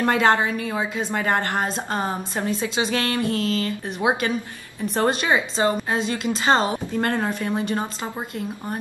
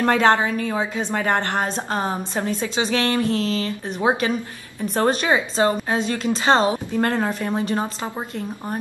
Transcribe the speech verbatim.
and my dad are in New York because my dad has um seventy-sixers game. He is working, and so is Jarrett. So as you can tell, the men in our family do not stop working on